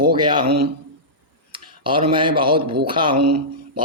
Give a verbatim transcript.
हो गया हूँ और मैं बहुत भूखा हूँ।